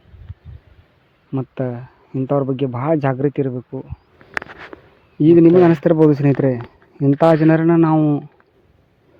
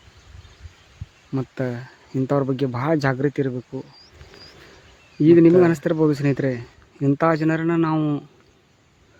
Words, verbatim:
ಮತ್ತು ಇಂಥವ್ರ ಬಗ್ಗೆ ಭಾಳ ಜಾಗೃತಿ ಇರಬೇಕು. ಈಗ ನಿಮಗೆ ಅನಿಸ್ತಿರ್ಬೋದು ಸ್ನೇಹಿತರೆ, ಇಂಥ ಜನರನ್ನು ನಾವು